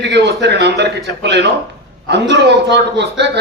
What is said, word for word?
వస్తే నేను అందరికీ చెప్పలేను. అందరూ ఒక చోటకు వస్తే